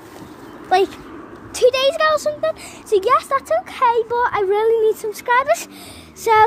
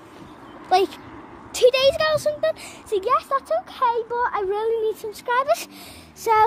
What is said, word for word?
like two days ago or something. So yes, that's okay, but I really need subscribers. So